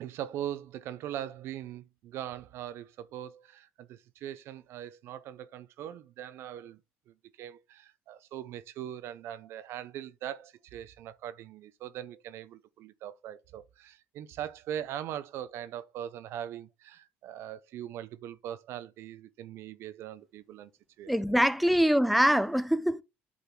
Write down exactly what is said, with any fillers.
if suppose the control has been gone, or if suppose uh, the situation uh, is not under control, then I will became uh, so mature and and uh, handle that situation accordingly, so then we can able to pull it off, right? So in such way, I'm also a kind of person having a few multiple personalities within me based on the people and situation. Exactly, you have.